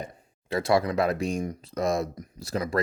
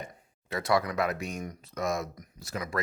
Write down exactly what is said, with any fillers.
They're talking about it being, uh, it's going to break